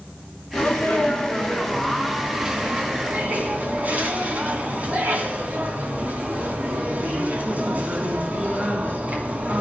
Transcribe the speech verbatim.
(no speech)